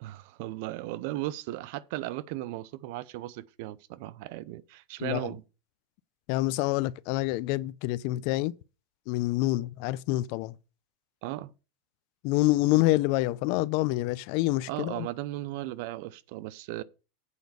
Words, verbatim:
والله والله بُص، حتى الأماكن الموثوقة ما عادش باثق فيها بصراحة يعني، اشمعنى لا هم؟ يعني مثلا اقول لك انا جا- جايب الكرياتين بتاعي من نون، عارف نون طبعا. آه، نون ونون هي اللي بايعه، فانا ضامن يا باشا اي آه، آه، مشكله. ما دام نون هو اللي بايعه قشطة، بس